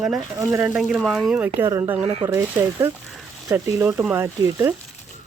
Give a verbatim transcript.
അങ്ങനെ ഒന്ന് രണ്ടെങ്കിലും വാങ്ങി വയ്ക്കാറുണ്ട്. അങ്ങനെ കുറേശ്ശായിട്ട് ചട്ടിയിലോട്ട് മാറ്റിയിട്ട്